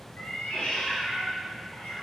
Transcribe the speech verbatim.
(no speech)